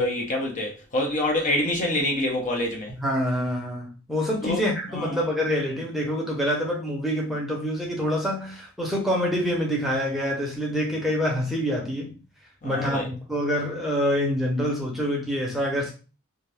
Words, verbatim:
ये क्या बोलते हैं और एडमिशन लेने के लिए वो कॉलेज में। हाँ वो सब चीजें हैं तो मतलब अगर रियलिटी में देखोगे तो गलत है, बट मूवी के पॉइंट ऑफ व्यू से कि थोड़ा सा उसको कॉमेडी वे में दिखाया गया है तो इसलिए देख के कई बार हंसी भी आती है। बट हाँ तो अगर इन जनरल सोचोगे कि ऐसा अगर